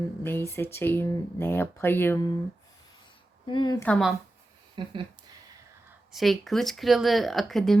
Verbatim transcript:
Neyi seçeyim? Ne yapayım? Hmm, tamam. şey Kılıç Kralı Akademi